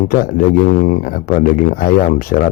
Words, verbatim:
minta daging apa daging ayam serat